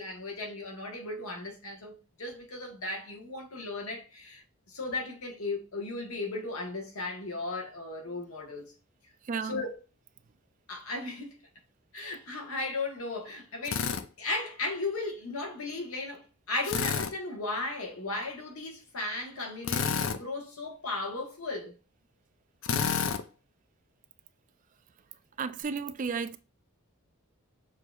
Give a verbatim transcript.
language and you are not able to understand, so just because of that you want to learn it so that you can a- you will be able to understand your uh, role models. So Yeah. i I mean, I don't know. I mean, and and you will not believe, like, you know, I don't understand why why do these fan communities grow so powerful. Absolutely. I